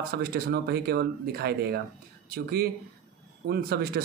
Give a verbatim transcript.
सब स्टेशनों पर ही केवल दिखाई देगा, क्योंकि उन सब स्टेशन